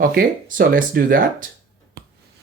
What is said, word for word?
Okay, so let's do that.